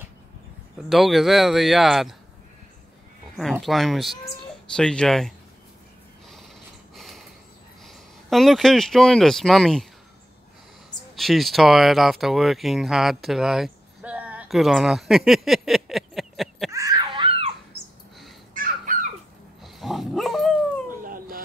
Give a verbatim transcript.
The dog is out of the yard. I'm playing with C J. And look who's joined us, Mummy. She's tired after working hard today. Good on her.